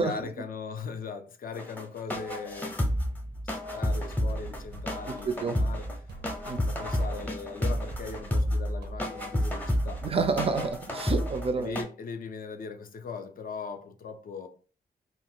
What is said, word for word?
Scaricano esatto, scaricano cose centrali, storie di centrali, Capito? pensare allora perché io non posso guidare la mia macchina in Ma E lì veramente. e lì mi viene da dire queste cose, però purtroppo